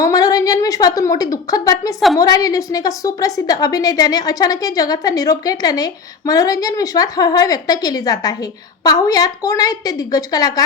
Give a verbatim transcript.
मनोरंजन विश्वातून मोठी दुःखद बातमी समोर आलेली असून एका सुप्रसिद्ध अभिनेत्याने अचानक जगाचा निरोप घेतल्याने मनोरंजन विश्वात हळहळ व्यक्त केली जात आहे। पाहुयात कोण आहेत ते दिग्गज कलाकार।